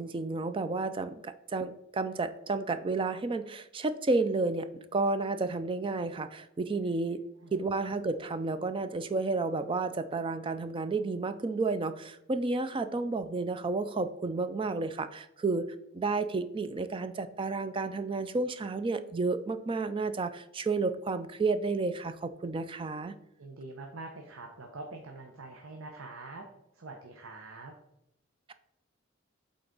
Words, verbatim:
จริงๆแล้วแบบว่าจำกัดจำกำจัดจำกัดเวลาให้มันชัดเจนเลยเนี่ยก็น่าจะทำได้ง่ายค่ะวิธีนี้คิดว่าถ้าเกิดทำแล้วก็น่าจะช่วยให้เราแบบว่าจัดตารางการทำงานได้ดีมากขึ้นด้วยเนาะวันนี้อะค่ะต้องบอกเลยนะคะว่าขอบคุณมากๆเลยค่ะคือได้เทคนิคในการจัดตารางการทำงานช่วงเช้าเนี่ยเยอะมากๆน่าจะช่วยลดความเครียดได้เลยค่ะขอบคุณนะคะยินดีมากๆเลยครับแล้วก็เป็นกำลังใจให้นะครับสวัสดีครับ